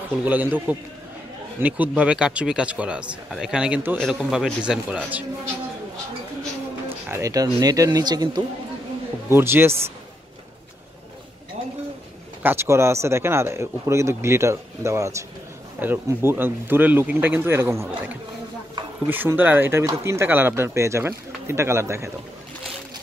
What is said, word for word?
ফুলগুলো কিন্তু খুব নিখুঁতভাবে কারচুপি কাজ করা আছে, আর এখানে কিন্তু এরকমভাবে ডিজাইন করা আছে। আর এটার নেটের নিচে কিন্তু খুব গর্জিয়াস কাজ করা আছে দেখেন, আর উপরে কিন্তু গ্লিটার দেওয়া আছে। এর দূরের লুকিংটা কিন্তু এরকম হবে দেখেন, খুবই সুন্দর। আর এটার ভিতরে তিনটা কালার আপনার পেয়ে যাবেন, তিনটা কালার দেখায় দাও।